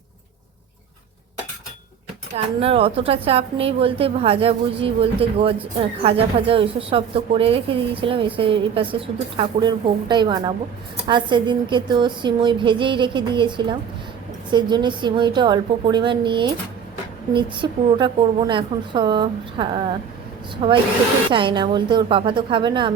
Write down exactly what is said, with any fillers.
রান্নার অতটা চাপ নেই বলতে ভাজাভুজি বলতে গজ খাজা ফাজা ওইসব সব তো করে রেখে দিয়েছিলাম। এসে এই পাশে শুধু ঠাকুরের ভোগটাই বানাবো। আর সেদিনকে তো সিমই ভেজেই রেখে দিয়েছিলাম, সেই জন্য সিমইটা অল্প পরিমাণ নিয়ে নিচ্ছি, পুরোটা করব না। এখন সবাই খেতে চায় না বলতে, ওর পাপা তো খাবে না।